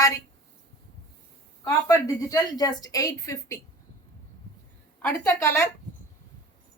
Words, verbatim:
Sorry copper digital just eight fifty. அடுத்த colour